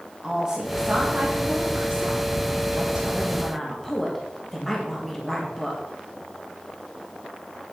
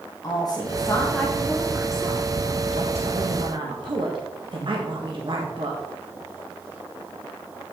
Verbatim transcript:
all said, so I like to do it myself. Don't tell them when I'm a poet, they might want me to write a book.